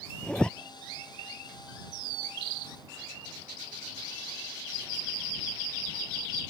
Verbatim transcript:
(no speech)